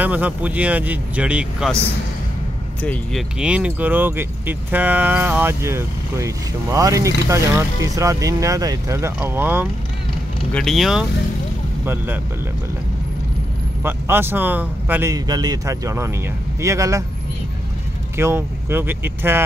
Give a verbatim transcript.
असां पुज्जे हैं जी जड़ी कस ते यकीन करो कि इत्थे अज कोई शुमार ही नहीं किया जाना। तीसरा दिन है तो इत्थे आवाम गड्डियां बल्ले बल्ले बल्ले, पर असां पहली गल इत्थे जाना नहीं है। ये गल है क्यों? क्योंकि इत्थे